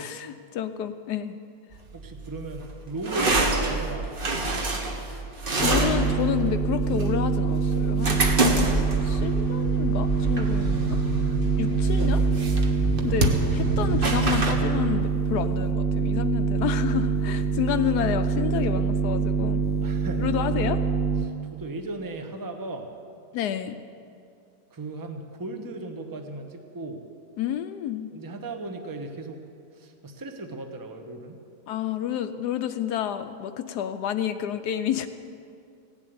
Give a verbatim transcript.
조금. 네. 혹시 그러면 로우? 저는 저는 근데 그렇게 오래 하진 않았어요. 한 칠 년인가? 지금 육, 칠 년? 근데 했던 기간만 따지면 별로 안 되는 것 같아요. 이, 삼 년 되나? 중간중간에 막 신작이 많았어가지고. 로드 하세요? 저도 예전에 하다가 네. 그 한 골드 정도까지만 찍고 음. 이제 하다 보니까 이제 계속 스트레스를 더 받더라고요. 롤은. 아 롤도 롤도 진짜 뭐 그쵸 많이 그런 게임이죠.